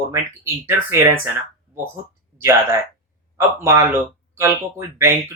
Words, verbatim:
Government की interference है ना बहुत ज़्यादा है। अब मान लो कल को कोई बैंक